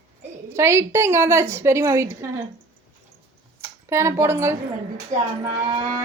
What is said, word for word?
ஸ்ட்ரைட்டாக இங்கே வந்தாச்சு பெரியம்மா வீட்டுக்கு. பேனை போடுங்கள்.